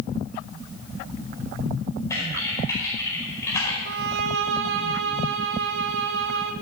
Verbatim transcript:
(no speech)